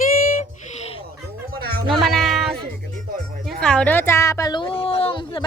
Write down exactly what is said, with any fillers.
นมมะนาวนี่ข่าวเด้อจ้าปลาลุง